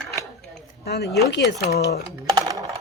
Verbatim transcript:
나는 여기에서